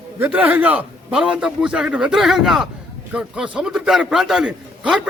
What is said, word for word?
వ్యతిరేకంగా బలవంతం భూసేకరణ వ్యతిరేకంగా సముద్ర తీర ప్రాంతాన్ని కార్పొరేట్